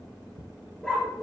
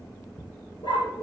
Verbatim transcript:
(no speech)